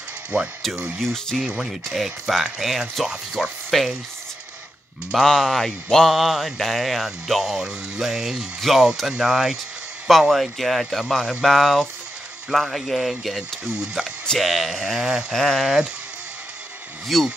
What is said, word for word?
What do you see when you take the hands off your face? My one and only goal tonight, falling into my mouth, flying into the dead. You